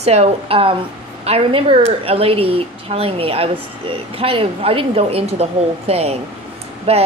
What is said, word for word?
So um, I remember a lady telling me, I was kind of, I didn't go into the whole thing, but